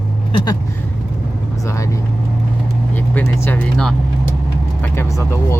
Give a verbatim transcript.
Взагалі, якби не ця війна, таке б задоволення.